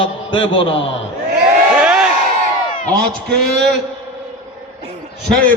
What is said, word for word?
দেব না। আজকে সেই